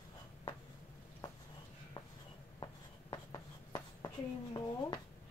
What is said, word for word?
Three more.